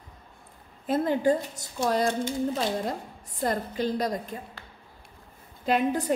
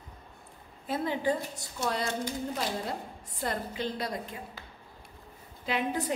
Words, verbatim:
എന്നിട്ട് സ്ക്വയറിന് പകരം സർക്കിളിൻ്റെ വയ്ക്കാം. രണ്ട്